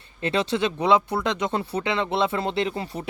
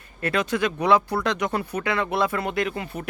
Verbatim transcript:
এটা হচ্ছে যে গোলাপ ফুলটা যখন ফুটে না, গোলাপের মধ্যে এরকম ফুটে